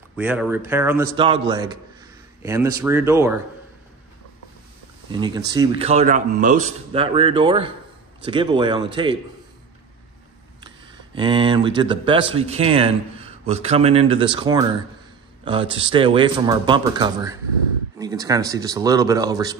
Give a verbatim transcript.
We had a repair on this dog leg and this rear door. And you can see we colored out most that rear door. It's a giveaway on the tape. And we did the best we can with coming into this corner uh, to stay away from our bumper cover. And you can kind of see just a little bit of overspray.